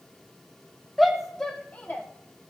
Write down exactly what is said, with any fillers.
Mister Penis!